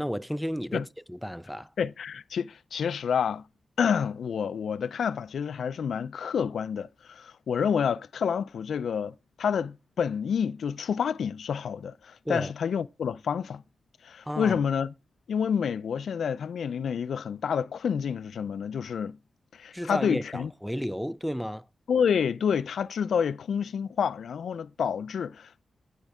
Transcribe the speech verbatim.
那我听听你的解读办法。其其实啊，我我的看法其实还是蛮客观的。我认为啊，特朗普这个他的本意就是出发点是好的，但是对，他用错了方法。为什啊，么呢？因为美国现在它面临的一个很大的困境是什么呢？就是它制造业想对全回流，对吗？对对，它制造业空心化，然后呢，导致